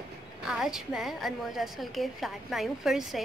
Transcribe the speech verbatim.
आज मैं अनमोल जायसवाल के फ्लैट में आई हूँ फिर से।